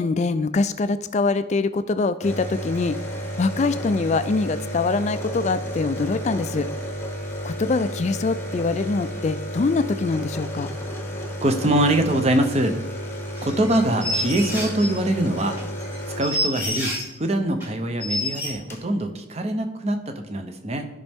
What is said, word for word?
で昔から使われている言葉を聞いた時に、若い人には意味が伝わらないことがあって驚いたんです。言葉が消えそうって言われるのってどんな時なんでしょうか？ご質問ありがとうございます。言葉が消えそうと言われるのは、使う人が減り、普段の会話やメディアでほとんど聞かれなくなった時なんですね。